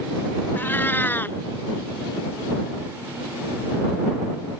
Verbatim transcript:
(no speech)